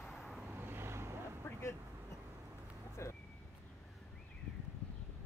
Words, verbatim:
Yeah, pretty good. That's it.